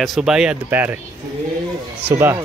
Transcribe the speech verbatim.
सुबह या दोपहर? सुबह।